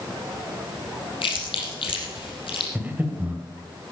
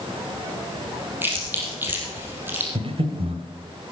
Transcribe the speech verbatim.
(no speech)